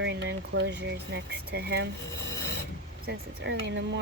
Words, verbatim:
in the enclosures next to him since it's early in the morning.